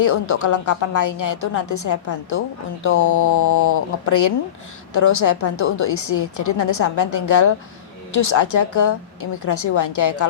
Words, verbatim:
Untuk kelengkapan lainnya itu nanti saya bantu untuk ngeprint, terus saya bantu untuk isi. Jadi nanti sampai tinggal cus aja ke imigrasi Wancai. Kalau